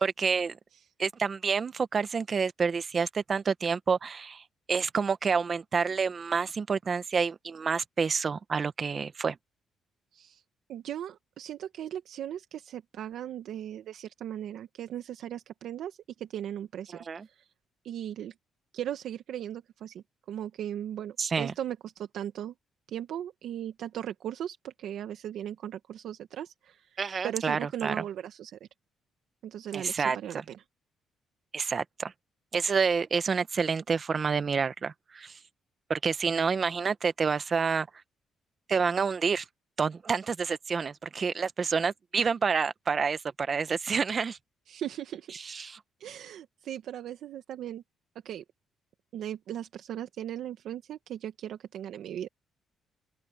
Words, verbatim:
porque, eh, también enfocarse en que desperdiciaste tanto tiempo es como que aumentarle más importancia y y más peso a lo que fue. Yo siento que hay lecciones que se pagan de de cierta manera, que es necesarias que aprendas y que tienen un precio. Ujú. Y l quiero seguir creyendo que fue así, como que, bueno, Sí, esto me costó tanto tiempo y tantos recursos, porque a veces vienen con recursos detrás, ujú, pero es algo claro, que no va a claro. volver a suceder. Entonces, la lección valió Exacto, la pena. exacto. Eso e es una excelente forma de mirarlo, porque si no, imagínate, te vas a te van a hundir con tantas decepciones, porque las personas viven para para eso, para decepcionar. Sí, pero a veces es también, okey, de las personas tienen la influencia que yo quiero que tengan en mi vida.